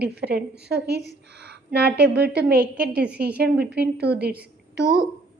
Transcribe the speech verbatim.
different, so he's not able to make a decision between two this two